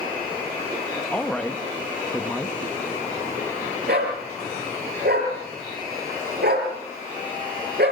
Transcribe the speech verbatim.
All right, said Mike.